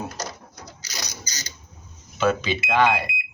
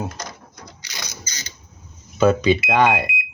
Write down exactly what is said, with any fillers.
เปิดปิดได้